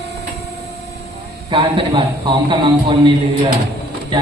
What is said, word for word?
การปฏิบัติของกำลังพลในเรือ